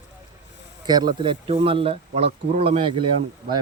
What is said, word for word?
കേരളത്തിലെ ഏറ്റവും നല്ല വളക്കൂറുള്ള മേഖലയാണ്